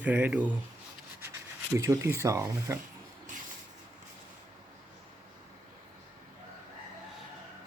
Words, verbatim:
เคยให้ดูคือชุดที่สองนะครับ